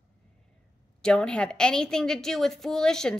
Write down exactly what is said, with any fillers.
Don't have anything to do with foolish and